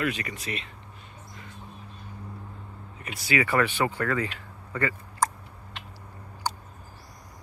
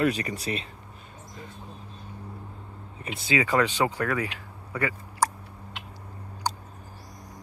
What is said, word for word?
colors you can see. You can see the colors so clearly. Look at